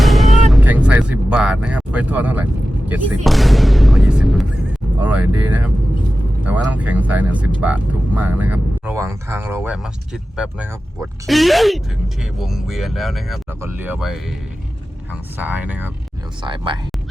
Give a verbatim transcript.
น้ำแข็งใส่สิบบาทนะครับกล้วยทอดเท่าไหร่เจ็ดสิบอ๋อยี่สิบอร่อยดีนะครับแต่ว่าน้ำแข็งใส่เนี่ยสิบบาทถูกมากนะครับระหว่างทางเราแวะมัสยิดแป๊บนะครับปวดขี้ถึงที่วงเวียนแล้วนะครับแล้วก็เลี้ยวไปทางซ้ายนะครับเลี้ยวซ้ายไป